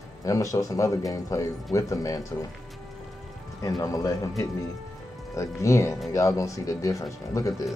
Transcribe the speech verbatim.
And I'm gonna show some other gameplay with the mantle, and I'm gonna let him hit me again, and y'all gonna see the difference, man. Look at this.